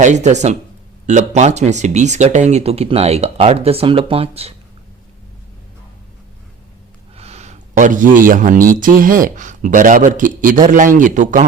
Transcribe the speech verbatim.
अट्ठाईस दशमलव पाँच में से बीस घटाएंगे तो कितना आएगा, आठ दशमलव पाँच। और ये यहां नीचे है, बराबर के इधर लाएंगे तो कहां